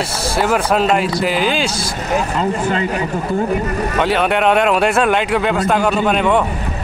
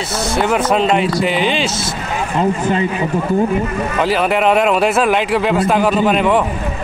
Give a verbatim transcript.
सेभरसन right तेइस अलि अँध्यारो अँध्यारो हुँदैछ लाइटको व्यवस्था गर्नुपर्ने भयो